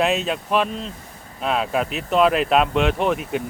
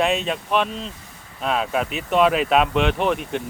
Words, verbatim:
ใจอยากผ่อนอ่าก็ติดต่อได้ตามเบอร์โทรที่ขึ้น